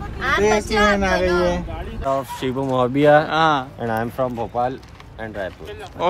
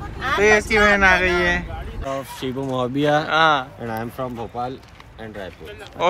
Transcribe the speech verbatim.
ऐसी बहन आ गई है। Of Shibu Mohabia and I am from Bhopal and Raipur.